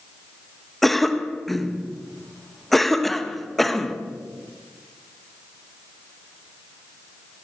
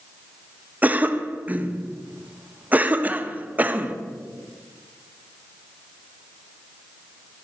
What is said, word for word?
(no speech)